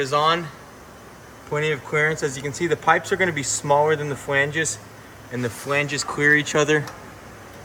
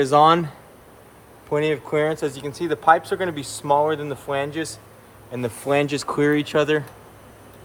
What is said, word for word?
is on. Plenty of clearance. As you can see, the pipes are going to be smaller than the flanges, and the flanges clear each other.